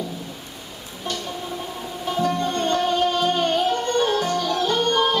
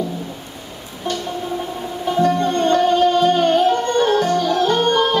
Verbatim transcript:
(no speech)